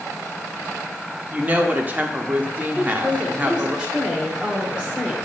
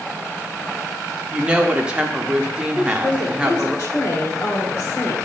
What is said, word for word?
You know what a tempered roof Dean had and how the roof...